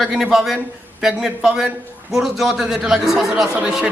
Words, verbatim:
কিনে পাবেন, প্রেগনেন্ট পাবেন, গরুর জগতে যেটা লাগে সচরাচর